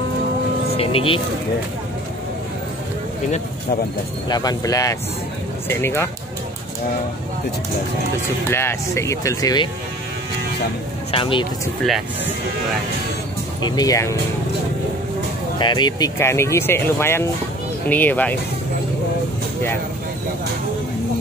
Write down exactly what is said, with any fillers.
Sini ingat delapan belas. delapan belas. Sini kok? tujuh belas. tujuh belas. Segitu dewe. Sami. Sami tujuh belas. Wah. Ini yang dari tiga niki sih lumayan nih ya Pak. Ya.